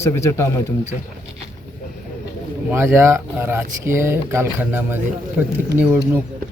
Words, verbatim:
सभेचं टाम आहे तुमचं? माझ्या राजकीय कालखंडामध्ये प्रत्येक निवडणूक